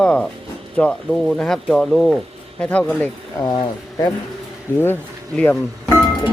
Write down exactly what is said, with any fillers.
ก็เจาะรูนะครับเจาะรูให้เท่ากับเหล็กแป๊บหรือเหลี่ยม